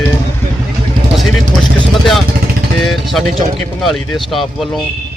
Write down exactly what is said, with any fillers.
ਅਸੀਂ ਵੀ ਖੁਸ਼ਕਿਸਮਤ ਆ ਕਿ ਸਾਡੀ ਚੌਂਕੀ ਭੰਗਾਲੀ ਦੇ ਸਟਾਫ ਵੱਲੋਂ